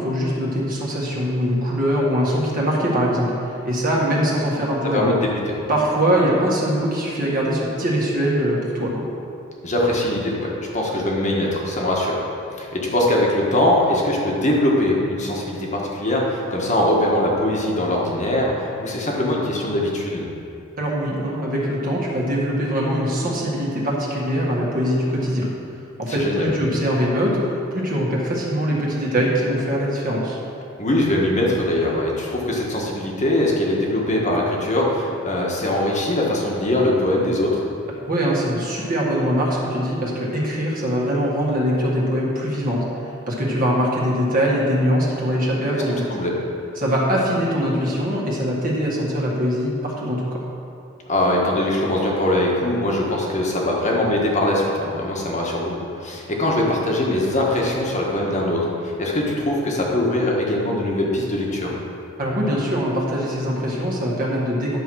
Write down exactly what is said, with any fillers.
Faut juste noter une sensation, une couleur ou un son qui t'a marqué, par exemple. Et ça, même sans en faire un Ça permet de poème. débuter. Parfois, il y a un seul mot qui suffit à garder ce petit rituel euh, pour toi. J'apprécie l'idée de poème. Je pense que je vais me m'y mettre, ça me rassure. Et tu penses qu'avec le temps, est-ce que je peux développer une sensibilité particulière, comme ça en repérant la poésie dans l'ordinaire, ou c'est simplement une question d'habitude? Alors oui, hein, avec le temps, tu vas développer vraiment une sensibilité particulière à la poésie du quotidien. En fait, C'est plus génial. tu observes et notes, plus tu repères facilement les petits détails qui vont faire la différence. Oui, je vais m'y mettre d'ailleurs. Et tu trouves que cette sensibilité, est-ce qu'elle est développée par l'écriture, euh, c'est enrichi la façon de lire le poème des autres? Ouais, hein, c'est une super bonne remarque ce que tu dis, parce que écrire, ça va vraiment rendre la lecture des poèmes plus vivante. Parce que tu vas remarquer des détails, des nuances qui t'auraient échappé avant. C'est tout complet. Ça va affiner ton intuition et ça va t'aider à sentir la poésie partout dans ton corps. Ah, étant donné que je commence bien pour le haïku, moi je pense que ça va vraiment m'aider par la suite. Vraiment, ça me rassure beaucoup. Et quand je vais partager mes impressions sur le poème d'un autre, est-ce que tu trouves que ça peut ouvrir également de nouvelles pistes de lecture? Alors oui, bien sûr, hein, partager ses impressions, ça va permettre de découvrir